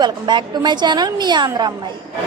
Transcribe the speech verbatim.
Welcome back to my channel మీ ఆంధ్ర అమ్మాయి.